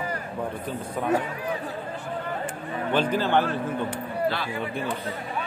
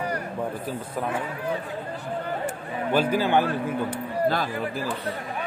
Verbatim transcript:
بارتين بالصلاة على النبي. والدين يا معلم الاثنين دول. نعم والدين يا